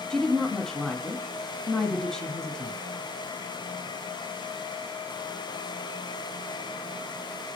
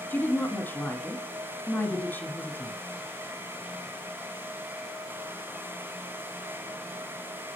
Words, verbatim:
She did not much like it, neither did she hesitate.